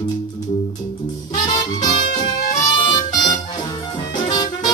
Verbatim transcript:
(no speech)